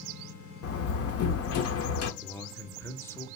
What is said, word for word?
Du hast den Fenster